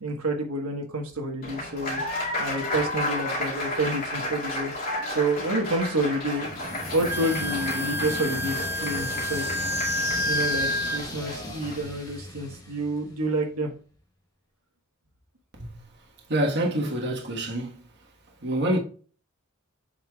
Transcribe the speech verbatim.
incredible when it comes to holiday. So I personally like it. I find it incredible. So when it comes to holiday, what role do religious holidays play in society? You know, like Christmas, Eid, and all those things. Do you do you like them? Yeah, thank you for that question. You know, when it